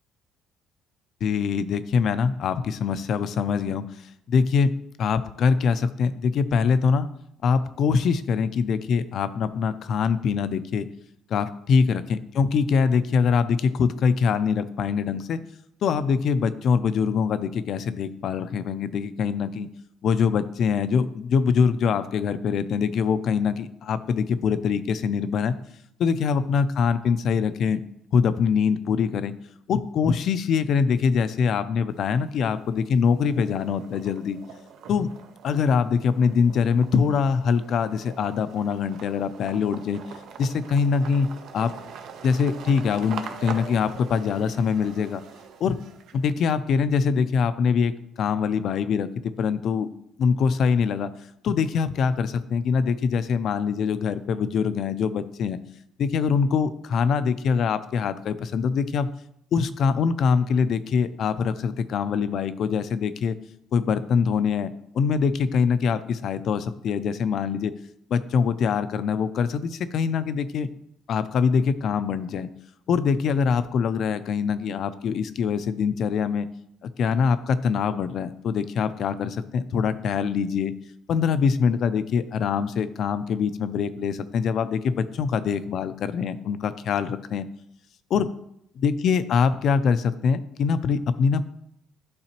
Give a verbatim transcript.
जी, देखिए मैं ना आपकी समस्या को समझ गया हूँ। देखिए, आप कर क्या सकते हैं, देखिए पहले तो ना आप कोशिश करें कि देखिए आप ना अपना खान-पीना देखिए का ठीक रखें। क्योंकि क्या है देखिए, अगर आप देखिए खुद का ही ख़्याल नहीं रख पाएँगे ढंग से, तो आप देखिए बच्चों और बुजुर्गों का देखिए कैसे देखभाल रखे पाएँगे। देखिए कहीं न कहीं वो जो बच्चे हैं, जो जो बुजुर्ग जो आपके घर पे रहते हैं, देखिए वो कहीं न कहीं आप पे देखिए पूरे तरीके से निर्भर हैं। तो देखिए आप अपना खान-पीन सही रखें, खुद अपनी नींद पूरी करें। और कोशिश ये करें देखिए, जैसे आपने बताया ना कि आपको देखिए नौकरी पे जाना होता है जल्दी, तो अगर आप देखिए अपने दिनचर्या में थोड़ा हल्का जैसे आधा पौना घंटे अगर आप पहले उठ जाएँ, जिससे कहीं न कहीं आप जैसे ठीक है, अब उन कहीं न कहीं आपके पास ज़्यादा समय मिल जाएगा। और देखिए आप कह रहे हैं जैसे देखिए आपने भी एक काम वाली बाई भी रखी थी, परंतु उनको सही नहीं लगा। तो देखिए आप क्या कर सकते हैं कि ना देखिए, जैसे मान लीजिए जो घर पे बुजुर्ग हैं, जो बच्चे हैं, देखिए अगर उनको खाना देखिए अगर आपके हाथ का ही पसंद है, तो देखिए आप उस का उन काम के लिए देखिए आप रख सकते हैं काम वाली बाई को। जैसे देखिए कोई बर्तन धोने हैं, उनमें देखिए कहीं न कहीं आपकी सहायता हो सकती है। जैसे मान लीजिए बच्चों को तैयार करना है, वो कर सकती है, जिससे कहीं न कहीं देखिए आपका भी देखिए काम बँट जाए। और देखिए अगर आपको लग रहा है कहीं न कहीं आपकी इसकी वजह से दिनचर्या में अ, क्या है ना आपका तनाव बढ़ रहा है, तो देखिए आप क्या कर सकते हैं, थोड़ा टहल लीजिए। पंद्रह बीस मिनट का देखिए आराम से काम के बीच में ब्रेक ले सकते हैं, जब आप देखिए बच्चों का देखभाल कर रहे हैं, उनका ख़्याल रख रहे हैं। और देखिए, आप क्या कर सकते हैं कि ना अपनी अपनी ना